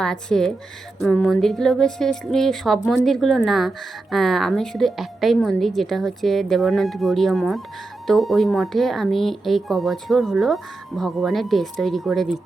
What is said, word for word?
আছে মন্দিরগুলো বেশ সব মন্দিরগুলো না, আমি শুধু একটাই মন্দির যেটা হচ্ছে দেবনাথ গৌড়ীয় মঠ। তো ওই মঠে আমি এই ক বছর হলো ভগবানের ড্রেস তৈরি করে দিচ্ছি।